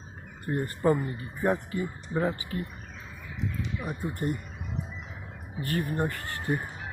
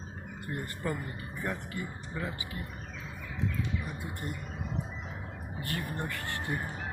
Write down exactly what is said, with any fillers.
Tu jest pomnik Gacki, Bracki, a tutaj dziwność tych